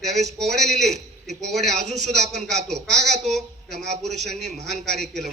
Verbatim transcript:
त्यावेळेस पोवाडे लिहिले, ते पोवाडे अजून सुद्धा आपण गातो. का गातो? त्या महापुरुषांनी महान कार्य केलं.